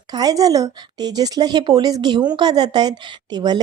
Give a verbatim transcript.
काय झालं? तेजसला हे पोलीस घेऊन का जात आहेत? तेव्हा